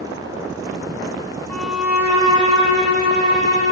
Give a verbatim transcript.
(no speech)